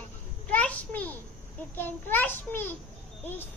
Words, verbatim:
Crush me. You can crush me. It's